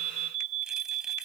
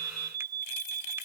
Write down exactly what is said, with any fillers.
(no speech)